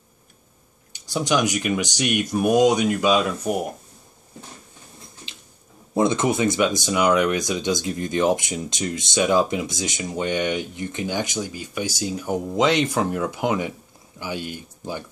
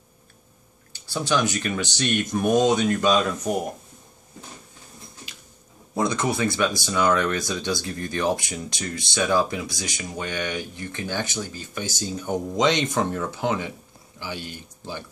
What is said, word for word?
sometimes you can receive more than you bargain for. One of the cool things about this scenario is that it does give you the option to set up in a position where you can actually be facing away from your opponent, that is like